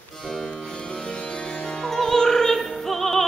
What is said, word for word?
(no speech)